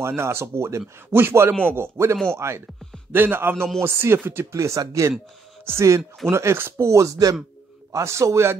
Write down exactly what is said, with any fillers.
and now support them. Which part them more go? Where them more hide? They don't have no more safety place again. Saying, we don't expose them. And so we are